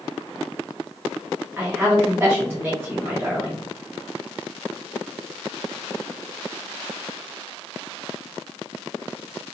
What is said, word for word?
I have a confession to make to you, my darling.